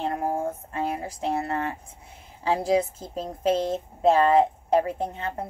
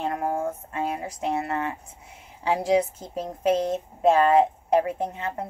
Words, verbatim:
animals. I understand that. I'm just keeping faith that everything happens